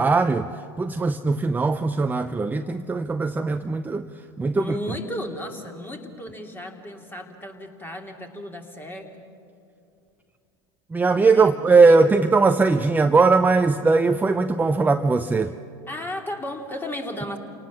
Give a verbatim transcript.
área, putz, mas no final funcionar aquilo ali tem que ter um encabeçamento muito... Muito, muito nossa, muito planejado, pensado em cada detalhe, né, para tudo dar certo. Minha amiga, é, eu tenho que dar uma saidinha agora, mas daí foi muito bom falar com você. Ah, tá bom. Eu também vou dar uma